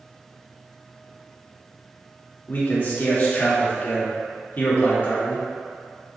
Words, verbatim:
"We can scarce travel together," he replied dryly.